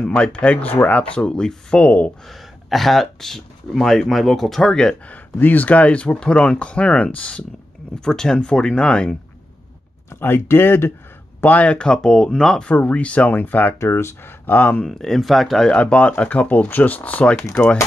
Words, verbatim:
My pegs were absolutely full at my my local Target. These guys were put on clearance for ten forty-nine. I did buy a couple, not for reselling factors. Um, in fact, I, I bought a couple just so I could go ahead